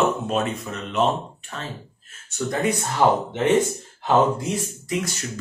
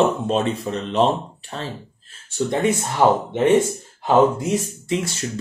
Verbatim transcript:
body for a long time. So that is how, that is how these things should be.